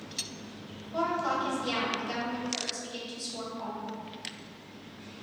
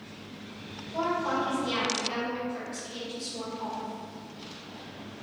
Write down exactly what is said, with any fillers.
Four o'clock is the hour. The government works. You get to swarm home.